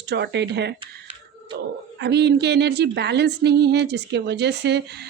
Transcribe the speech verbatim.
Distorted है। तो अभी इनकी एनर्जी बैलेंस नहीं है, जिसके वजह से